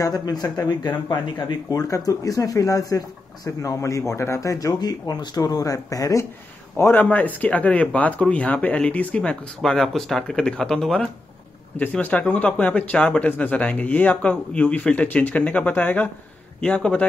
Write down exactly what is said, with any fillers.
ज़्यादा मिल सकता है अभी गर्म पानी का, भी कोल्ड का। तो इसमें फिलहाल सिर्फ सिर्फ नॉर्मली वाटर आता है जो कि ऑलमोस्ट स्टोर हो रहा है पहले। और अब मैं इसकी अगर ये बात करूँ यहाँ पे एलईडीज की, मैं इस बार आपको स्टार्ट करके दिखाता हूँ दोबारा। जैसे मैं स्टार्ट करूँगा तो आपको यहाँ पे चार बटन नजर आएंगे। ये आपका यूवी फिल्टर चेंज करने का बताएगा, ये आपका बताएगा